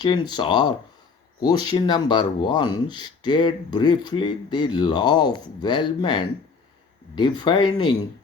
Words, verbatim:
questions are: question number one, state briefly the law of availment defining